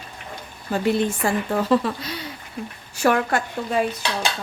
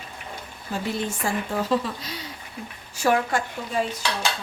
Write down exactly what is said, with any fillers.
Mabilisan to. Shortcut to guys, shortcut.